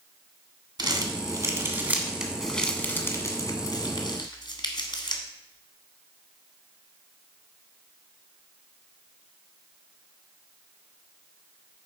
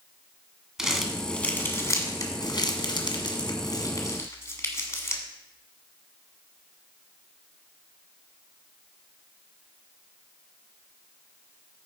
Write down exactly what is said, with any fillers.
(no speech)